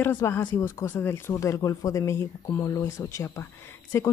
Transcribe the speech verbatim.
tierras bajas y boscosas del sur del Golfo de México, como lo es Chiapas. Se